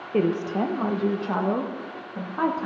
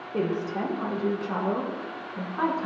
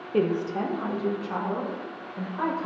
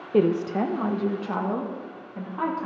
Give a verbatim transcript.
It is ten hours you travel and five